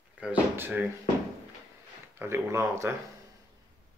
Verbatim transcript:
goes into a little larder.